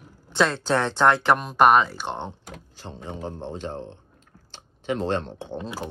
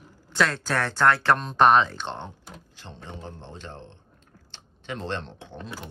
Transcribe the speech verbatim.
即係即係齋金巴嚟講，松潤個帽就即係冇任何廣告。